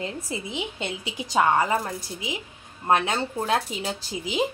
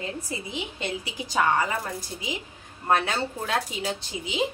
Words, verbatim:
Friends ఇది health కి చాలా మంచిది, మనం కూడా తినొచ్చు ఇది.